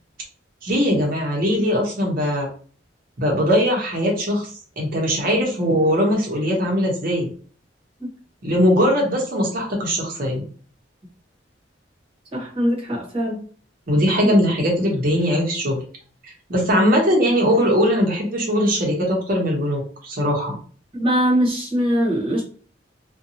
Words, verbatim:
ليه يا جماعة؟ ليه ليه أصلا ب... ب... بضيع حياة شخص أنت مش عارف هو وراه مسؤوليات عاملة إزاي، لمجرد بس مصلحتك الشخصية. صح، عندك حق فعلا. ودي حاجة من الحاجات اللي بتضايقني أوي في الشغل. بس عامة يعني اوفر اول أنا بحب شغل الشركات أكتر من البنوك بصراحة. ما مش م- مش